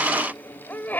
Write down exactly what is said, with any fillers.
(no speech)